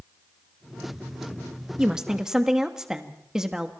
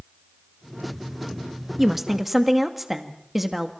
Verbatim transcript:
You must think of something else, then, Isabelle